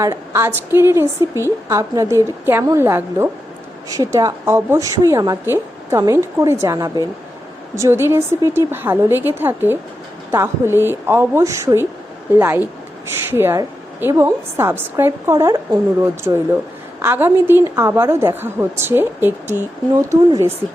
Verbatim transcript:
আর আজকের এই রেসিপি আপনাদের কেমন লাগলো সেটা অবশ্যই আমাকে কমেন্ট করে জানাবেন। যদি রেসিপিটি ভালো লেগে থাকে তাহলে অবশ্যই লাইক, শেয়ার এবং সাবস্ক্রাইব করার অনুরোধ রইল। আগামী দিন আবারও দেখা হচ্ছে একটি নতুন রেসিপি।